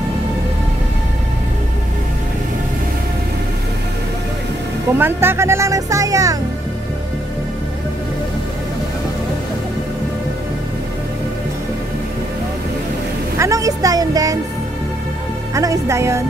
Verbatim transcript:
Kumanta ka na lang ng sayang. Anong isda yun, Dance? Anong isda yun?